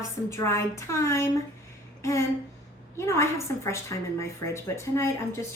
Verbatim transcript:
some dried thyme, and you know, I have some fresh thyme in my fridge, but tonight I'm just